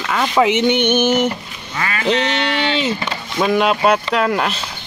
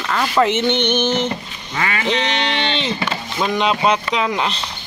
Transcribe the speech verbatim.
Apa ini? Mana? Eh, mendapatkan ah